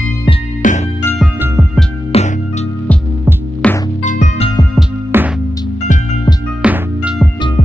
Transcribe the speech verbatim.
(no speech)